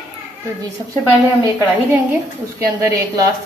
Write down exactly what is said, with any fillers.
तो जी सबसे पहले हम एक कढ़ाई लेंगे, उसके अंदर एक ग्लास